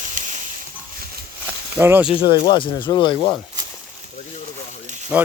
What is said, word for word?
No, no, si eso da igual, si en el suelo da igual. Por aquí yo creo que baja bien. No,